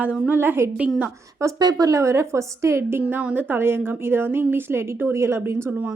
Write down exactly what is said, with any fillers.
அது ஒன்றும் இல்லை, ஹெட்டிங் தான். ஃபஸ்ட் பேப்பரில் வர ஃபஸ்ட்டு ஹெட்டிங் தான் வந்து தலையங்கம். இதில் வந்து இங்கிலீஷில் எடிட்டோரியல் அப்படின்னு சொல்லுவாங்க.